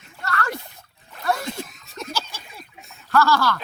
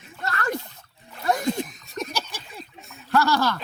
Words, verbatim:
Ha ha ha.